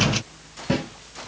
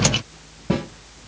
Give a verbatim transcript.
(no speech)